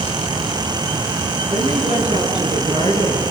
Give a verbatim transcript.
When you get up to the driver,